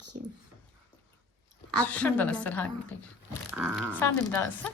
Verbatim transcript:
Bakayım. Aklımda. Şuradan ısır hangi peki? Aa. Sen de bir daha ısır.